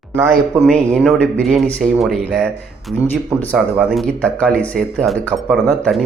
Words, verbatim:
நான் எப்போவுமே என்னோடய பிரியாணி செய்முறையில் இஞ்சி பூண்டு சாதம் வதங்கி தக்காளி சேர்த்து அதுக்கப்புறம் தான் தண்ணி